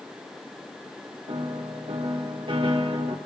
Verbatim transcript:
(no speech)